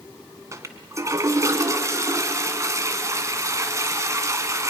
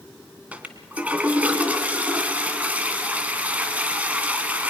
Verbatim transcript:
(no speech)